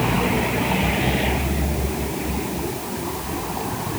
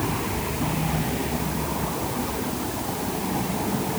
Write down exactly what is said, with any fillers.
(no speech)